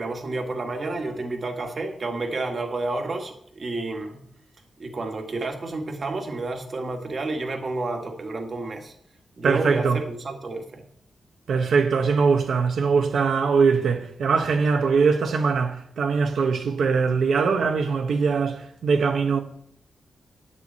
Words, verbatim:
Veamos un día por la mañana, yo te invito al café, que aún me quedan algo de ahorros, y, y cuando quieras pues empezamos y me das todo el material y yo me pongo a tope durante un mes. Yo Perfecto. Voy a hacer un salto de fe. Perfecto, así me gusta, así me gusta oírte. Y además genial, porque yo esta semana también estoy súper liado, ahora mismo me pillas de camino